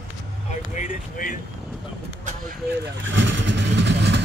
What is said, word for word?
I waited, waited. About four hours later,